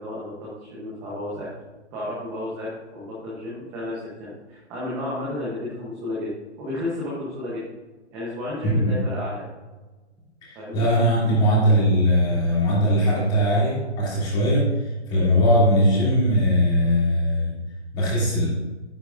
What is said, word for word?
سواء بطلت جيم فبوزع، فأروح بوزع وبطل جيم فأنا نفس الكلام. أنا من نوع عامة اللي بيفهم بسهولة جدا وبيخس برضه بسهولة جدا، يعني أسبوعين جيم بتلاقي فرق عالي. فاهم؟ لا انا عندي معدل ال- معدل الحرق بتاعي عالي عكسك شويه. فلما بقعد من الجيم آه، بخس